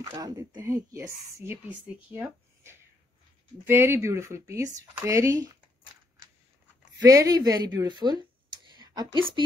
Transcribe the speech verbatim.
निकाल देते हैं। यस, ये पीस देखिए आप, very beautiful piece, very very very beautiful. अब इस पीस